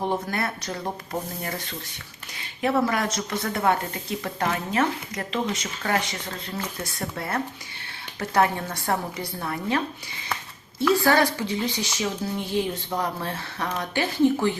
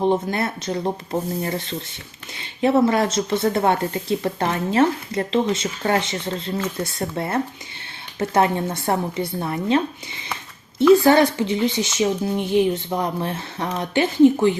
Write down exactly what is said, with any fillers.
головне джерело поповнення ресурсів. Я вам раджу позадавати такі питання для того, щоб краще зрозуміти себе, питання на самопізнання. І зараз поділюся ще однією з вами технікою,